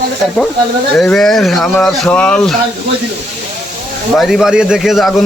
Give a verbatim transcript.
এবার আমার সওয়াল বাড়ি বাড়িয়ে দেখে আগুন